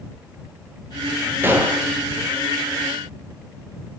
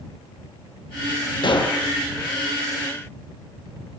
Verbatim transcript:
(no speech)